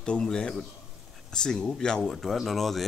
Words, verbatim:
သုံးလဲအဆင့်ကိုပြဖို့အတွက်လောလောဆယ်